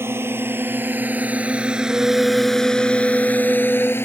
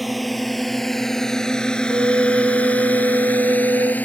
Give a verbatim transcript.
(no speech)